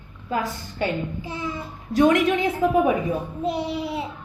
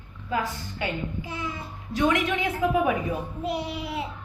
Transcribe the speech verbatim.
Class കഴിഞ്ഞു. Johnny ജോണിയസ് പപ്പ പഠിക്കുമോ?